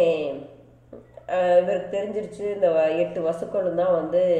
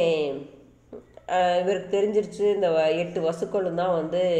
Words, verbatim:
இவருக்கு தெரிஞ்சிருச்சு இந்த எட்டு வசுக்களும் தான் வந்து